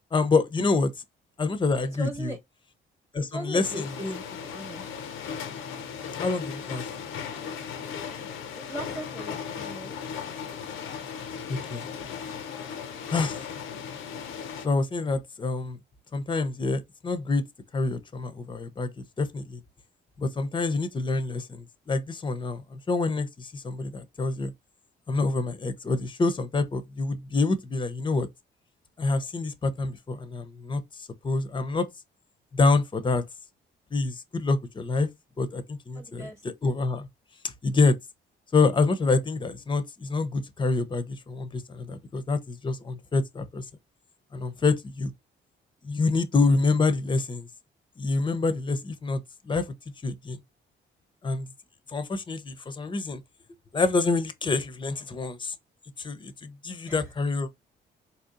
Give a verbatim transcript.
Um, but you know what? As much as I So agree with wasn't you, it there's some wasn't it lessons. fifteen to honest? How long did it last? It lasted for like two months. Okay. So I was saying that um sometimes yeah, it's not great to carry your trauma over your baggage, definitely. But sometimes you need to learn lessons. Like this one now. I'm sure when next you see somebody that tells you I'm not over my ex or they show some type of you would be able to be like, you know what? I have seen this pattern before and I'm not supposed I'm not down for that. Please, good luck with your life, but I think you All need the to best. get over her. You get. So as much as I think that it's not it's not good to carry your baggage from one place to another because that is just unfair to that person and unfair to you. You need to remember the lessons. You remember the lesson. If not, life will teach you again. And for, unfortunately, for some reason, life doesn't really care if you've learnt it once. It will it will give you that carry